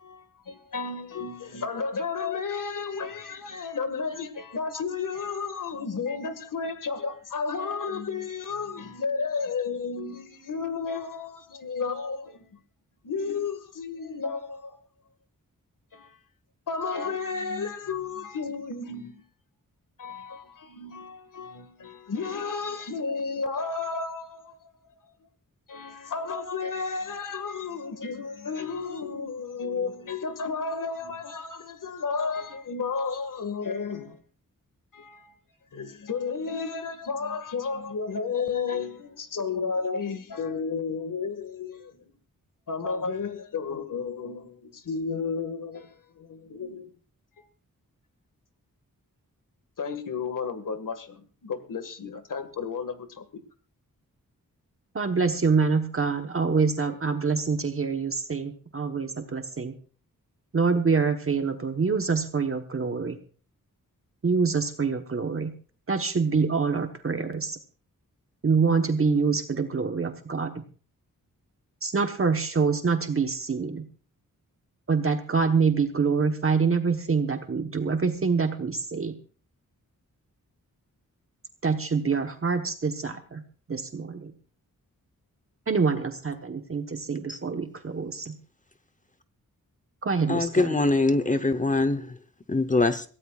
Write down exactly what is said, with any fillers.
And the gentleman will that you use in the scripture. I want to be used. You, Lord. Use me, Lord. I'm available to you. Use me, Lord. I'm available to you. The cry of my heart is alive, Lord. To leave the touch of your hand, somebody said, I'm available to you. Thank you, woman of God, Marsha. God bless you. I thank for the wonderful topic. God bless you, man of God. Always a, a blessing to hear you sing. Always a blessing. Lord, we are available. Use us for your glory. Use us for your glory. That should be all our prayers. We want to be used for the glory of God. It's not for a show. It's not to be seen. But that God may be glorified in everything that we do, everything that we say. That should be our heart's desire this morning. Anyone else have anything to say before we close? Go ahead, Miz Uh, good Carol. morning, everyone, and blessed